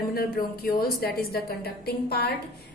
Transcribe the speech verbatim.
terminal bronchioles, that is the conducting part,